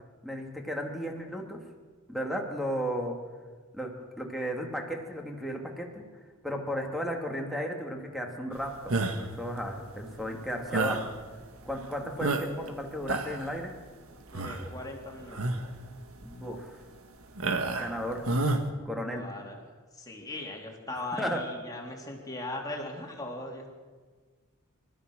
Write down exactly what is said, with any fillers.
Me dijiste que eran diez minutos, ¿verdad? Lo, lo, lo que era el paquete, lo que incluía el paquete. Pero por esto de la corriente de aire tuvieron que quedarse un rato. Pensó, ajá, pensó en quedarse abajo. ¿Cuánto, ¿Cuánto fue el tiempo total que duraste en el aire? cuarenta minutos. Uf. Ganador. Coronel. Sí, yo estaba ahí, ya me sentía relajado.